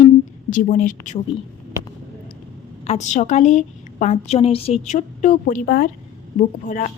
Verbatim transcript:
জীবনের ছবি। আজ সকালে পাঁচজনের সেই ছোট্ট পরিবার বুক ভরা